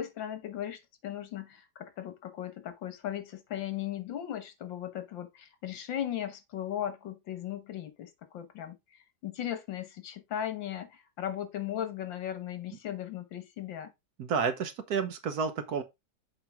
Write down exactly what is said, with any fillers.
другой стороны, ты говоришь, что тебе нужно как-то вот какое-то такое словить состояние не думать, чтобы вот это вот решение всплыло откуда-то изнутри. То есть такое прям интересное сочетание работы мозга, наверное, и беседы внутри себя. Да, это что-то, я бы сказал, такого